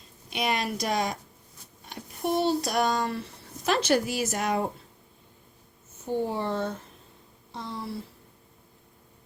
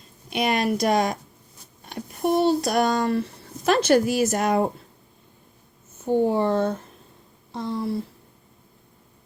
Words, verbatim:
and uh, I pulled um, a bunch of these out for um,